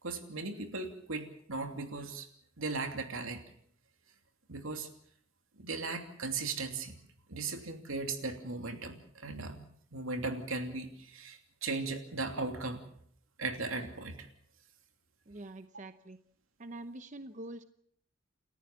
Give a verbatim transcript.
Because many people quit not because they lack the talent, because they lack consistency. Discipline creates that momentum, and uh, momentum can be change the outcome at the end point. Yeah, exactly. And ambition goals